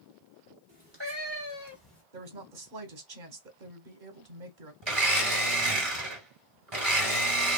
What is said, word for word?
There was not the slightest chance that they would be able to make their appearance.